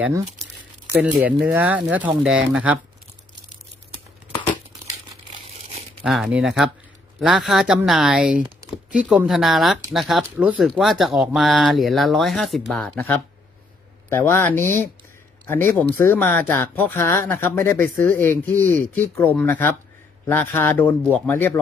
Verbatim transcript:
เหรียญเป็นเหรียญเนื้อเนื้อทองแดงนะครับอ่านี่นะครับราคาจำหน่ายที่กรมธนารักษ์นะครับรู้สึกว่าจะออกมาเหรียญละร้อยห้าสิบบาทนะครับแต่ว่าอันนี้อันนี้ผมซื้อมาจากพ่อค้านะครับไม่ได้ไปซื้อเองที่ที่กรมนะครับราคาโดนบวกมาเรียบร้อย